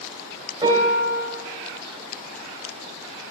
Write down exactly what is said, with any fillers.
(no speech)